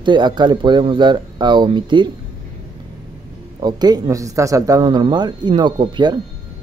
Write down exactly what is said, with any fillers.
Acá le podemos dar a omitir. Ok, nos está saltando normal y no copiar.